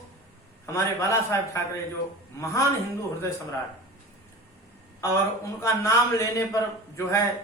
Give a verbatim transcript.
हमारे बाला साहेब ठाकरे जो महान हिंदू हृदय सम्राट, और उनका नाम लेने पर जो है